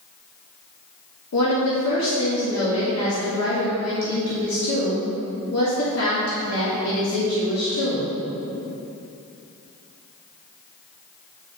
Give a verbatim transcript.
One of the first things noted as the writer went into his tomb was the fact that it is a Jewish tomb.